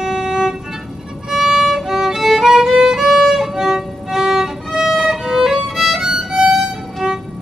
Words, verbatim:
(no speech)